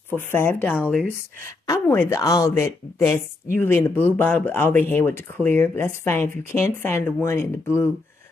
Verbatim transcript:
for five dollars. I wanted all that that's usually in the blue bottle, but all they had was the clear. But that's fine if you can't find the one in the blue